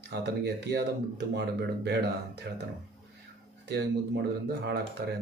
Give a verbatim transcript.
ಆತನಿಗೆ ಅತಿಯಾದ ಮುದ್ದು ಮಾಡಬೇಡ ಬೇಡ ಅಂತ ಹೇಳ್ತಾನೆ. ಅತಿಯಾಗಿ ಮುದ್ದು ಮಾಡೋದ್ರಿಂದ ಹಾಳಾಗ್ತಾರೆ.